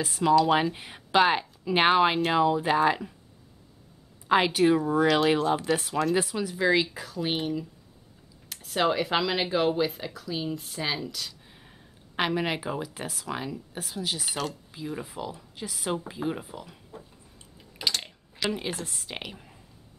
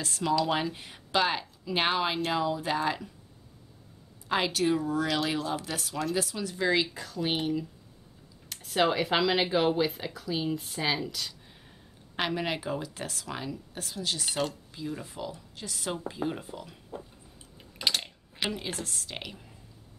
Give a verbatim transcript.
a small one, but now I know that I do really love this one. This one's very clean. So if I'm going to go with a clean scent, I'm going to go with this one. This one's just so beautiful. Just so beautiful. Okay. This one is a stay.